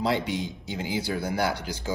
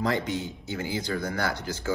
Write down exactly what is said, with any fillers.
Might be even easier than that to just go